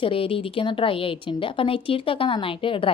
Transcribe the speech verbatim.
ചെറിയ രീതിക്ക് ഒന്ന് ഡ്രൈ ആയിട്ടുണ്ട്. അപ്പോൾ നെറ്റിയിലത്തൊക്കെ നന്നായിട്ട് ഡ്രൈ